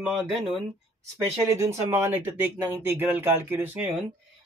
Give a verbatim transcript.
mga ganun, especially dun sa mga nagtatake ng integral calculus ngayon,